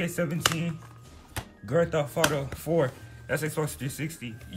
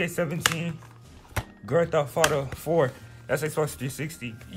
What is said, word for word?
seventeen, Grand Theft Auto four. That's Xbox three sixty.